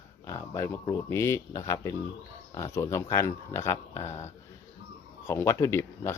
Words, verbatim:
ใบมะกรูดนี้นะครับเป็นส่วนสำคัญนะครับของวัตถุดิบนะครับ